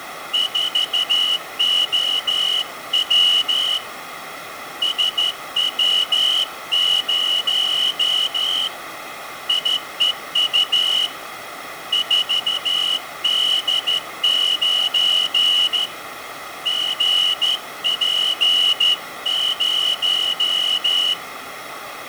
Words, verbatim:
(no speech)